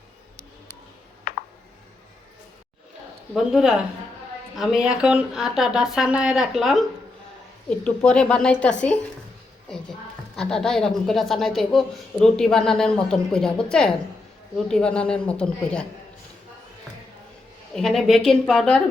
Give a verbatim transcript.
বন্ধুরা আমি এখন আটাটা ছানায় রাখলাম, একটু পরে বানাইতেছি। এই যে আটাটা এরকম করে ছানাইতে হইব, রুটি বানানোর মতন কইরা, বুঝছেন? রুটি বানানোর মতন কইরা। এখানে বেকিং পাউডার